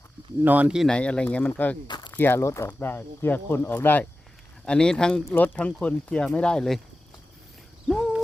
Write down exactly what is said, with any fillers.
นอนที่ไหนอะไรเงี้ยมันก็เคลียร์รถออกได้เคลียร์คนออกได้อันนี้ทั้งรถทั้งคนเคลียร์ไม่ได้เลย